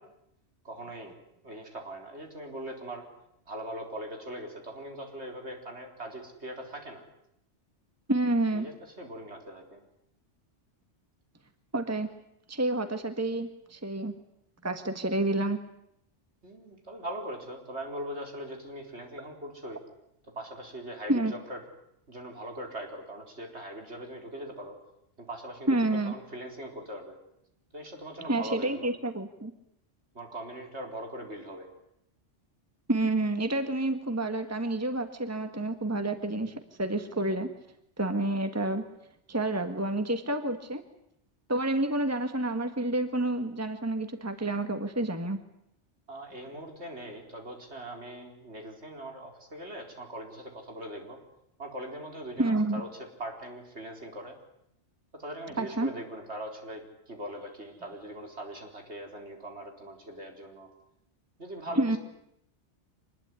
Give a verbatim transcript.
কখনোই ওই জিনিসটা হয় না। এই যে তুমি বললে তোমার ভালো ভালো কলিগরা চলে গেছে, তখন কিন্তু আসলে এইভাবে কানে কাজের স্পৃহাটা থাকে না, হুম হুম। নিজের কাছে বোরিং লাগতে থাকে। ওটাই, সেই হতাশাতেই সেই কাজটা ছেড়েই দিলাম। হুম, তবে ভালো করেছো। তবে আমি বলবো যে আসলে যেহেতু তুমি ফ্রিল্যান্সিং এখন করছোই, তো পাশাপাশি যে হাইব্রিড হুম জবটার জন্য ভালো করে ট্রাই করো, কারণ হচ্ছে যে একটা হাইব্রিড জবে তুমি ঢুকে যেতে পারো, তুমি পাশাপাশি কিন্তু হুম টুকটাক হুম। তখন ফ্রিল্যান্সিংও করতে পারবে। তো জিনিসটা তোমার জন্য হ্যাঁ, ভালো হবে, সেটাই তোমার চেষ্টা করছি। তোমার কমিউনিটিটা আর বড় করে বিল্ড হবে। হুম হুম, এটা তুমি খুব ভালো একটা, আমি নিজেও ভাবছিলাম আর তুমি খুব ভালো একটা জিনিস সাজেস্ট করলে। তো আমি এটা খেয়াল রাখবো, আমি চেষ্টাও করছি। তোমার এমনি কোনো জানাশোনা, আমার ফিল্ডের কোনো জানাশোনা কিছু থাকলে আমাকে অবশ্যই জানিও। আহ, এই মুহূর্তে নেই, তবে হচ্ছে আমি নেক্সট দিন আমার অফিসে গেলে হচ্ছে আমার কলিগদের সাথে কথা বলে দেখবো। আমার কলিগদের মধ্যে দুইজন হুম আছে, হুম। তারা হচ্ছে পার্ট টাইম ফ্রিল্যান্সিং করে। তো তাদেরকে আমি জিজ্ঞেস আচ্ছা। করে দেখবো না তারা আসলে কি বলে, বা কি তাদের যদি কোনো সাজেশন থাকে অ্যাজ আ নিউ কামার তোমার দিকে দেওয়ার জন্য, যদি ভালো হুম। কিছু